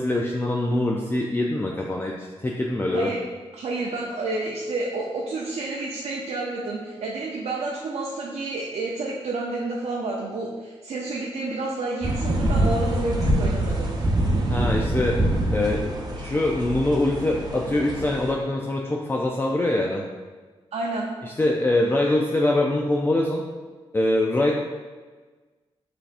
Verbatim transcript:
Yaşından Nursi yedin mi kafana hiç? Tek yedin mi öyle bir? Hayır, hayır ben e, işte o, o tür şeylere hiç denk gelmedim. Ya dedim ki ben daha çok o Master Yi e, Tarek dönemlerinde falan vardım. Bu senin söylediklerin biraz daha yeni sanırım, ben o arada böyle çok oynamadım. Ha işte e, şu Nunu ulti atıyor üç saniye odaklanıyor sonra çok fazla saldırıyor ya yani. Aynen. İşte e, Raid ultisiyle beraber bunu komboluyorsun. E, Raid